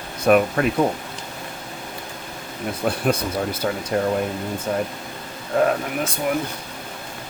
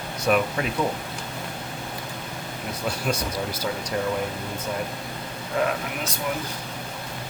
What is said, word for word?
So pretty cool. This, this one's already starting to tear away on the inside. Uh, and then this one,